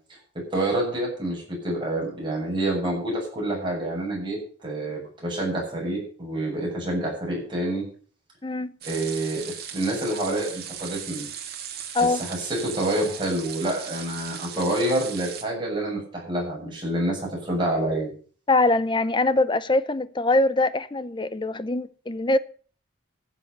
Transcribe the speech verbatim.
التغيرات ديّة مش بتبقى يعني هي موجودة في كل حاجة، يعني أنا جيت آه، كنت باشجّع فريق وبقيت أشجّع فريق تاني. إمم. آآ الناس اللي حواليّا انتقدتني، بس آه. حسّيته تغيُّر حلو، لأ أنا أتغيّر للحاجة اللي أنا مرتاح لها، مش اللي الناس هتفرضها عليّا. فعلًا، يعني أنا بابقى شايفة إن التغيُّر ده إحنا اللي اللي واخدين اللي ن